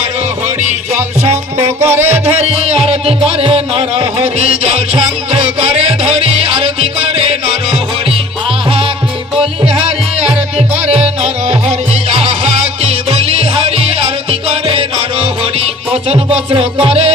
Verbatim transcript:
জল শান্ত করে ধরি আরতি করে নরহরি জল শান্ত করে ধরি আরতি করে নরহরি আহা কি বলি হরি আরতি করে নরহরি আহা কি বলি হরি আরতি করে নরহরি বচন বস্ত্র করে